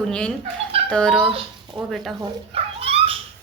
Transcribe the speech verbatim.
येईन तर ओ बेटा हो